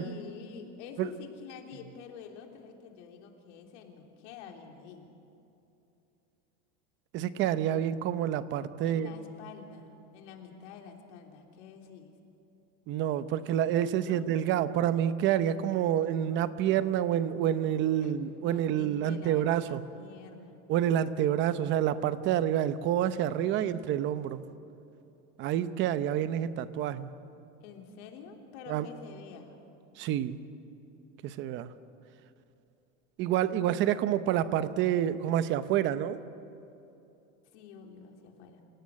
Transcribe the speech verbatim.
Y eso pero, sí queda allí, pero el otro es el que yo digo que ese no queda bien ahí. Ese quedaría bien como en la parte de... En la espalda, en la mitad de la espalda, ¿qué decís? No, porque la, ese sí es delgado. Para mí quedaría como en una pierna o en, o en el, o en el antebrazo. O en el antebrazo, o sea, en la parte de arriba del codo hacia arriba y entre el hombro. Ahí quedaría bien ese tatuaje. ¿En serio? Pero ah, que se vea. Sí, que se vea. Igual, igual sería como para la parte, como hacia afuera, ¿no?